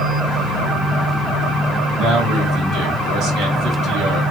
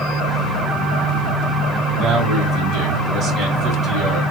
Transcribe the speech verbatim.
Now we can do, let's get fifty yards.